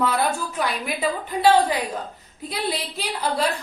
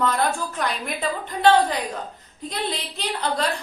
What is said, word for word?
हमारा जो क्लाइमेट है वो ठंडा हो जाएगा, ठीक है। लेकिन अगर